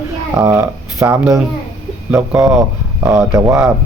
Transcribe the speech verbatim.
แฟ้มหนึ่งแล้วก็แต่ว่า